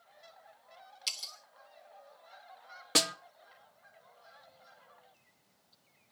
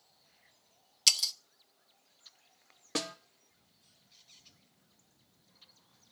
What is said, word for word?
(no speech)